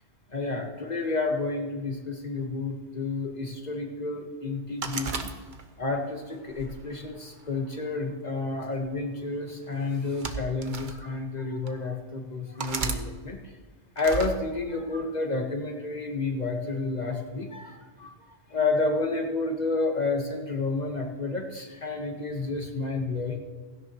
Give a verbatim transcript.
Uh, yeah, today we are going to discussing about the historical intrigue, artistic expressions, culture, uh, adventures, and the challenges and the reward of the personal development. I was thinking about the documentary we watched last week, uh, the one about the ancient Roman aqueducts, and it is just mind blowing.